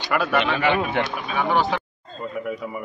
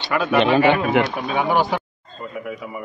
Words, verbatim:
అందరూ వస్తారు.